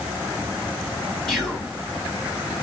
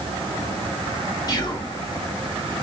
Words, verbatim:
You